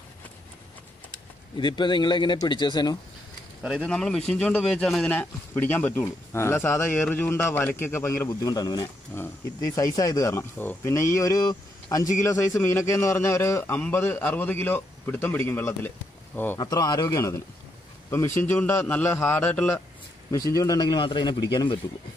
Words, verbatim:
ഇതിപ്പോ നിങ്ങളെങ്ങനെ പിടിച്ചേനു സാറേ? ഇത് നമ്മൾ മെഷീൻ ചൂണ്ട ഉപയോഗിച്ചാണ് ഇതിനെ പിടിക്കാൻ പറ്റുള്ളൂ. അല്ല സാധാ ഏറ് ചൂണ്ട വലക്കൊക്കെ ഭയങ്കര ബുദ്ധിമുട്ടാണ് ഇതിനെ. ഇത് സൈസായത് കാരണം. പിന്നെ ഈ ഒരു അഞ്ച് കിലോ സൈസ് മീനൊക്കെ എന്ന് പറഞ്ഞാൽ ഒരു അമ്പത് അറുപത് കിലോ പിടുത്തം പിടിക്കും വെള്ളത്തില്. അത്ര ആരോഗ്യമാണ് അതിന്. ഇപ്പൊ മെഷീൻ ചൂണ്ട നല്ല ഹാർഡായിട്ടുള്ള മെഷീൻ ചൂണ്ട ഉണ്ടെങ്കിൽ മാത്രമേ ഇതിനെ പിടിക്കാനും പറ്റുള്ളൂ.